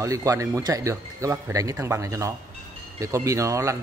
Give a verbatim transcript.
Nó liên quan đến muốn chạy được thì các bác phải đánh cái thăng bằng này cho nó để con bi nó lăn